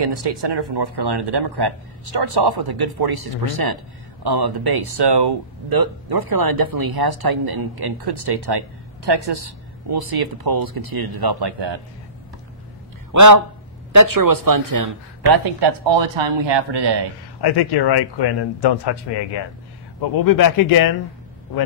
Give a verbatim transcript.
And the state senator from North Carolina, the Democrat, starts off with a good forty-six percent mm-hmm. uh, of the base. So the, North Carolina definitely has tightened and, and could stay tight. Texas, we'll see if the polls continue to develop like that. Well, that sure was fun, Tim, but I think that's all the time we have for today. I think you're right, Quinn, and don't touch me again. But we'll be back again